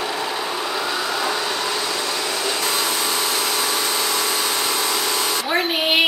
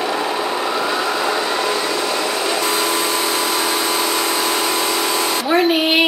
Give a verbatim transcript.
Morning!